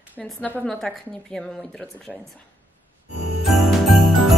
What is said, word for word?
Więc na pewno tak nie pijemy, moi drodzy grzańca.